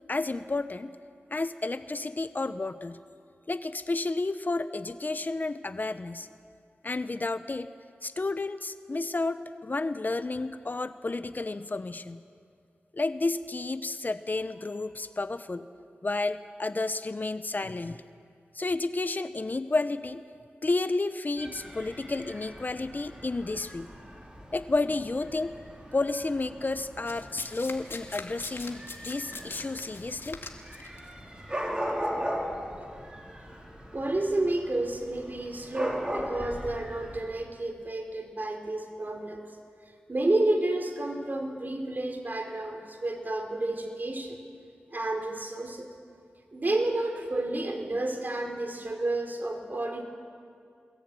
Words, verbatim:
as important as electricity or water, like especially for education and awareness. And without it, students miss out one learning or political information. Like this keeps certain groups powerful while others remain silent. So, education inequality clearly feeds political inequality in this way. Like, why do you think policymakers are slow in addressing this issue seriously? Policymakers may be slow because they are not directly affected by these problems. Many leaders come from privileged backgrounds with a good education and resources. They may not fully understand the struggles of ordinary